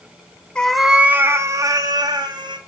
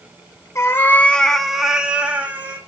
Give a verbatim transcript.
(no speech)